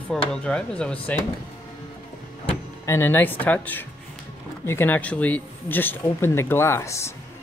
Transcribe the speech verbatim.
four-wheel drive, as I was saying. And a nice touch, you can actually just open the glass